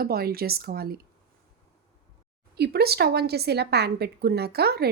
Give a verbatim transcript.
Boil చేసుకోవాలి. ఇప్పుడు stove on చేసి ఇలా ప్యాన్ పెట్టుకున్నాక